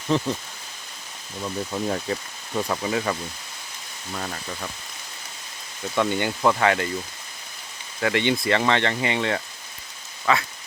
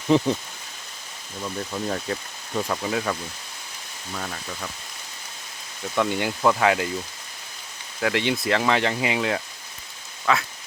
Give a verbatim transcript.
เดี๋ยวเราไปขออนุญาตเก็บโทรศัพท์กันเลยครับมาหนักแล้วครับแต่ตอนนี้ยังพอถ่ายได้อยู่แต่ได้ยินเสียงมายังแห้งเลยอะไป